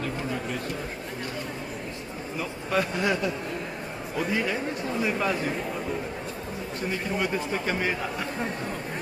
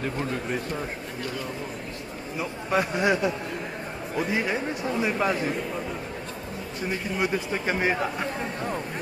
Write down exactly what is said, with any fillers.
Des boules de dressage? Non, on dirait, mais ça n'en est pas une. Ce n'est qu'une modeste caméra.